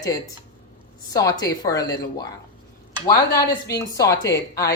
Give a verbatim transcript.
it saute for a little while. While that is being sauteed, I